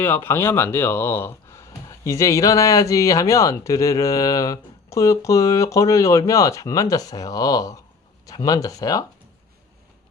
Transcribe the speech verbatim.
방해하면 안 돼요. 이제 일어나야지 하면 드르르 쿨쿨 코를 골며 잠만 잤어요. 잠만 잤어요?